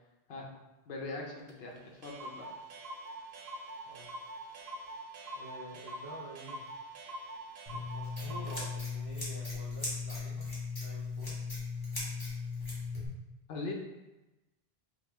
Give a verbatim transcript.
ها بالرياكشن بتاعك اتفضل بقى. آه، الدورة دي مشهورة إن هي مولدات التعليمة زي الكورة. خليك